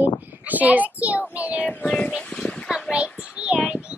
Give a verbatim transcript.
I got a cute Mister Mermaid. Come right here.